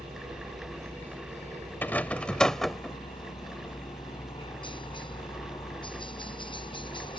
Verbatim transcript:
(no speech)